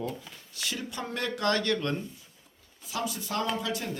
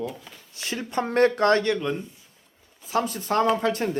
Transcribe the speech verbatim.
실판매 가격은 삼십사만 팔천 원인데